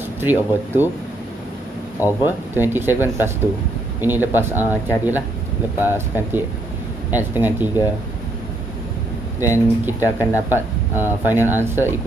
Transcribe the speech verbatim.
three over two over twenty-seven plus two. Ini lepas uh, carilah, lepas ganti X dengan tiga, then kita akan dapat uh, final answer equal